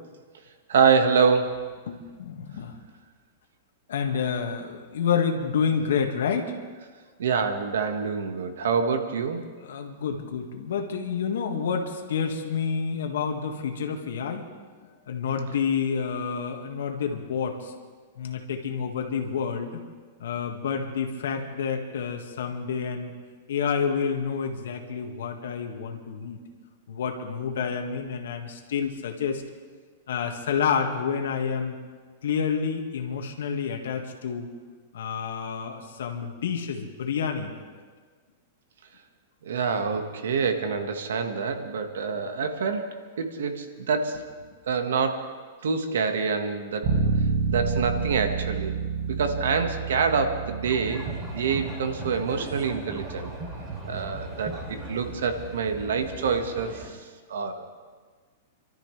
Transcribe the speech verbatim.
Hi, hello. And uh, you are doing great, right? Yeah, I'm, I'm doing good. How about you? Uh, good, good. But you know what scares me about the future of A I? Uh, not the uh, not the robots mm, taking over the world, uh, but the fact that uh, someday an A I will know exactly what I want to eat, what mood I am in, and I'm still suggest uh, salad when I am clearly emotionally attached to uh, some dishes, biryani. Yeah, okay, I can understand that, but uh, I felt it's it's that's uh, not too scary, and that that's nothing actually, because I am scared of the day A I becomes so emotionally intelligent uh, that it looks at my life choices or